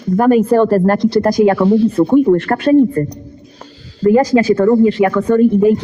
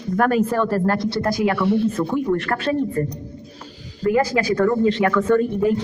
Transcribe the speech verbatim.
Dwa mejseo te znaki czyta się jako mówi sukuj łyżka pszenicy. Wyjaśnia się to również jako sorry i gejki.